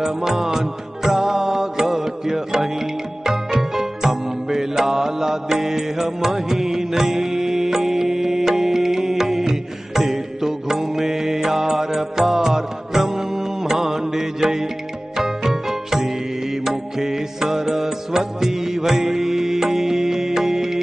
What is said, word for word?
સમાન પ્રાગટ્ય અહીં અંબે લાલા દેહ મહી નહીં એ તો ઘૂમે યાર પાર બ્રહ્માંડ જઈ શ્રી મુખે સરસ્વતી વૈ